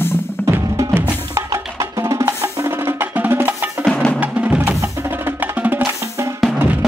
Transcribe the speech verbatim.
(no speech)